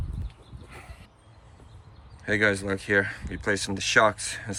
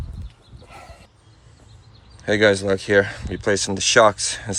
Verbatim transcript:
Hey guys, Lark here, replacing the shocks and